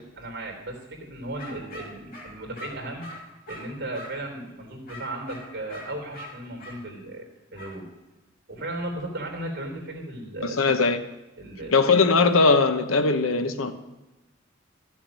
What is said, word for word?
انا معاك، بس فكره ان هو المدافعين اهم، لان انت فعلا منظومه الدفاع عندك اوحش من منظومه الهجوم. وفعلا انا اتفقت معاك انك اتكلمت في فكره بس انا زي لو فاضي النهارده نتقابل نسمع